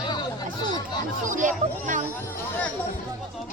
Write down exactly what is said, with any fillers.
Ang sulit, ang sulit,